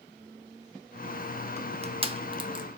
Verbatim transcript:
(no speech)